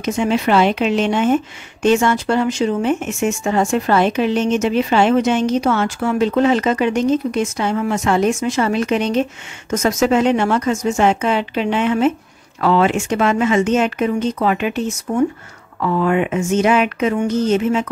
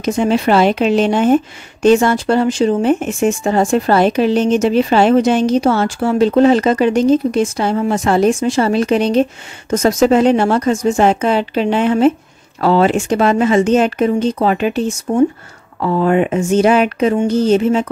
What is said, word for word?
से हमें फ्राई कर लेना है। तेज़ आंच पर हम शुरू में इसे इस तरह से फ्राई कर लेंगे। जब ये फ्राई हो जाएंगी तो आंच को हम बिल्कुल हल्का कर देंगे, क्योंकि इस टाइम हम मसाले इसमें शामिल करेंगे। तो सबसे पहले नमक हस्बे ज़ायका ऐड करना है हमें, और इसके बाद मैं हल्दी ऐड करूँगी क्वार्टर टी स्पून, और ज़ीरा ऐड करूँगी, ये भी मैं